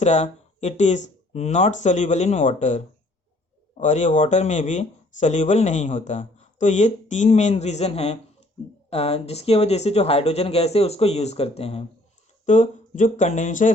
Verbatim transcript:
तीसरा, it is not soluble in water, और ये वाटर में भी सॉल्यूबल नहीं होता। तो ये तीन मेन रीज़न हैं जिसकी वजह से जो हाइड्रोजन गैस है उसको यूज़ करते हैं। तो जो कंडेंसर